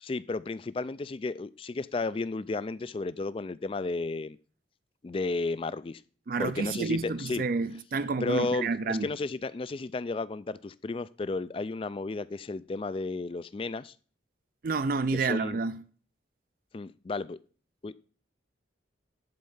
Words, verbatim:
Sí, pero principalmente sí que, sí que está viendo últimamente, sobre todo con el tema de, de marroquíes. Marroquíes, no sí, sé si te, sí, están como pero es que no sé, si te, no sé si te han llegado a contar tus primos, pero hay una movida que es el tema de los menas. No, no, ni idea, son, la verdad. Vale, pues... Uy,